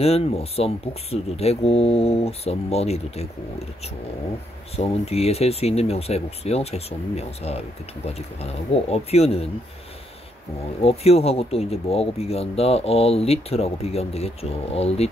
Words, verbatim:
뭐 썸북스도 되고 썸머니도 되고 이렇죠. 썸은 뒤에 셀 수 있는 명사의 복수형, 셀 수 없는 명사, 이렇게 두 가지가 가능하고, a few는 어, a few하고 또 이제 뭐하고 비교한다? a little하고 비교하면 되겠죠. a